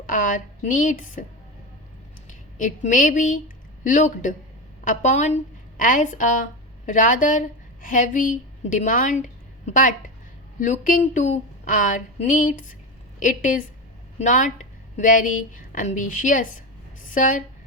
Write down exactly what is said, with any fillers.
our needs. It may be looked upon as a rather heavy demand, but looking to our needs, it is not very ambitious, sir.